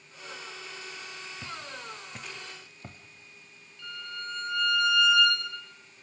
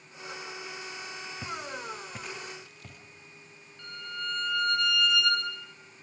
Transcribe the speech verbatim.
(no speech)